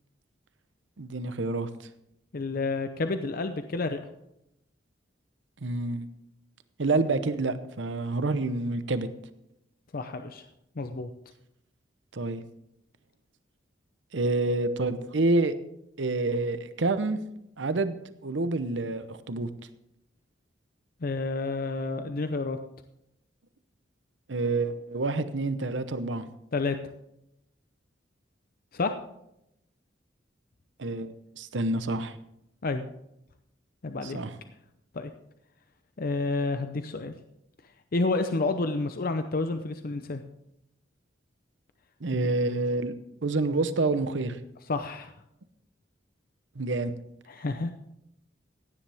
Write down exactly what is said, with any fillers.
اديني خيارات. الكبد، القلب، الكلى، الرئة. مم. القلب اكيد لا، فهروح للكبد. صح يا باشا، مظبوط. طيب. إيه طيب ايه, إيه كم عدد قلوب الاخطبوط؟ آه، اديني خيارات. إيه واحد اتنين تلاتة اربعة. ثلاثة. صح؟ إيه استنى، صح. ايوه، عيب عليك. صح. طيب، آه هديك سؤال. ايه هو اسم العضو المسؤول عن التوازن في جسم الانسان؟ إيه الاذن الوسطى والمخيخ. صح. جامد.